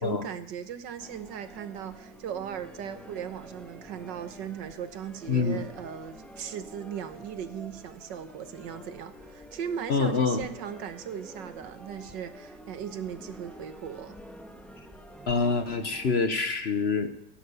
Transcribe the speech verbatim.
这种感觉，就像现在看到，就偶尔在互联网上能看到宣传说张杰、嗯、呃斥资两亿的音响效果怎样怎样，其实蛮想去现场感受一下的，嗯嗯、但是哎一直没机会回国。呃，确实。